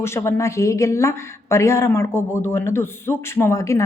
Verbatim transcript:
ದೋಷವನ್ನು ಹೇಗೆಲ್ಲ ಪರಿಹಾರ ಮಾಡ್ಕೋಬೋದು ಅನ್ನೋದು ಸೂಕ್ಷ್ಮವಾಗಿ